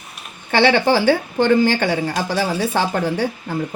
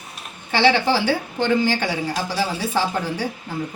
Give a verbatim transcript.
கலரப்போ வந்து பொறுமையாக கலருங்க, அப்போ தான் வந்து சாப்பாடு வந்து நம்மளுக்கு